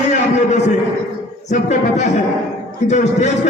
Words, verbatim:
आप लोगों से सबको पता है कि जो स्टेज